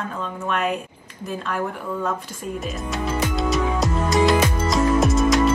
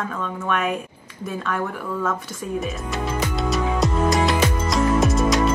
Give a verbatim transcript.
along the way, then I would love to see you there.